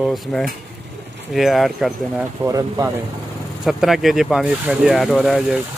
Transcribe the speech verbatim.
तो उसमें ये ऐड कर देना है फ़ौरन पानी। सत्रह के जी पानी इसमें ये ऐड हो रहा है। ये